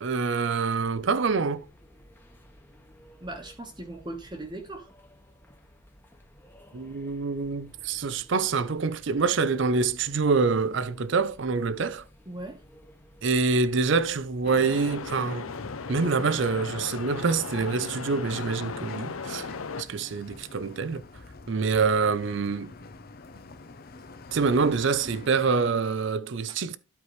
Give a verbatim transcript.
Euh, pas vraiment, hein. Bah, je pense qu'ils vont recréer les décors. Hmm, ça, je pense que c'est un peu compliqué. Moi, je suis allé dans les studios euh, Harry Potter en Angleterre. Ouais. Et déjà, tu voyais. Enfin, même là-bas, je, je sais même pas si c'était les vrais studios, mais j'imagine que oui. Parce que c'est décrit comme tel. Mais. Euh, tu sais, maintenant, déjà, c'est hyper euh, touristique.